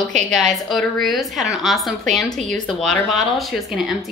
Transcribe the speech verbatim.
Okay guys, Odaru's had an awesome plan to use the water bottle. She was gonna empty